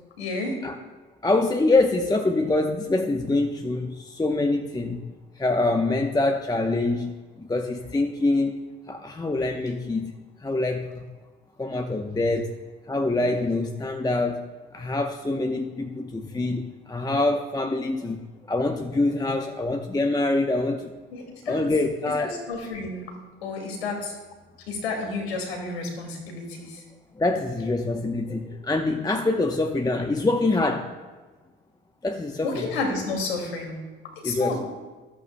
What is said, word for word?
Yeah. I would say yes, it's suffering because this person is going through so many things, uh, mental challenge because he's thinking, "How how will I make it? How will I come out of debt? How will I, you know, stand out? I have so many people to feed. I have family to. I want to build house. I want to get married. I want to. Is I want to that get a is that car." suffering, or is that is that you just having responsibilities? That is his responsibility, and the aspect of suffering now is working hard. That is the Working suffering. hard is not suffering. It's Is what not.